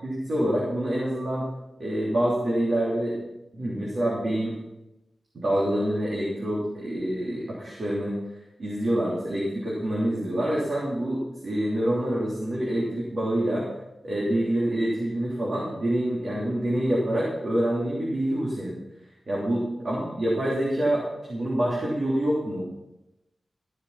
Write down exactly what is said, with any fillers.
Fiziksel olarak bunu en azından, eee, bazı deneylerde Hı hı. mesela beyin dalgalarını ve elektro, eee, akışlarını izliyorlar mesela, elektrik akımlarını izliyorlar ve sen bu s eee, nöronlar arasında bir elektrik bağıyla, eee, bilgilerin iletildiğini falan deneyim yani bunu deney yaparak öğrendiğin bir bilgi bu senin. Ya, bu ama yapay zekâ şimdi bunun başka bir yolu yok mu?